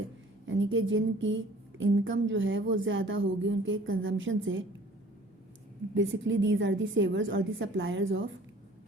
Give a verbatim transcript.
यानी कि जिनकी इनकम जो है वो ज़्यादा होगी उनके कंजम्पशन से, बेसिकली दीज आर दी सेवर्स और दी सप्लायर्स ऑफ